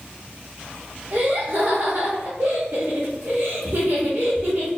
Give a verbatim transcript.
(no speech)